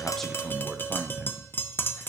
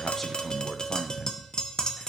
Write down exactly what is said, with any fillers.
Perhaps you could tell me where to find him.